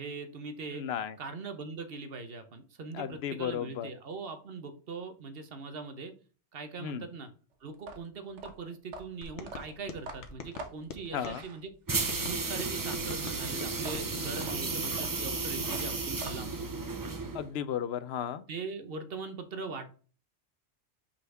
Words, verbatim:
हे तुम्ही ते नाही. कारणं बंद केली पाहिजे आपण. संधी अगदी प्रत्येकाला मिळते. बरोबर. अहो, आपण बघतो म्हणजे समाजामध्ये काय-काय हं. म्हणतात ना, लोकं कोणत्या-कोणत्या परिस्थितीतून येऊन काय-काय करतात. म्हणजे कोणची हां. यशाची म्हणजे खूप सारे जे शास्त्रज्ञ झालेत. आपले उदाहरण घ्यायचं म्हटलं तर डॉक्टर ए-पी-जे अब्दुल कलाम. अगदी बरोबर. हां. ते वर्तमानपत्र वाट